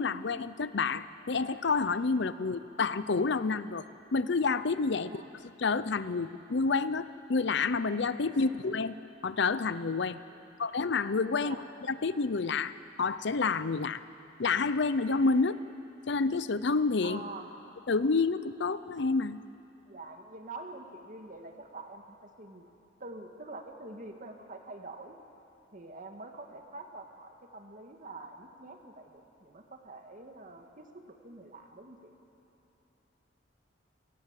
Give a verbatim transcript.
làm quen, em kết bạn thì em phải coi họ như một người bạn cũ lâu năm rồi. Mình cứ giao tiếp như vậy thì họ sẽ trở thành người, người quen đó. Người lạ mà mình giao tiếp như người quen, họ trở thành người quen. Còn nếu mà người quen giao tiếp như người lạ, họ sẽ là người lạ. Lạ hay quen là do mình á. Cho nên cái sự thân thiện tự nhiên nó cũng tốt đó em à. Dạ, như nói với chị Duyên vậy là chắc là em cũng phải suy nghĩ từ, tức là cái tư duy của em phải thay đổi thì em mới có thể thoát ra khỏi cái tâm lý là nhút nhát như vậy được, thì mới có thể uh, tiếp xúc được với người lạ, đúng không chị?